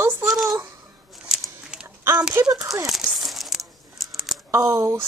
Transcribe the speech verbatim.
those little um, paper clips. Oh,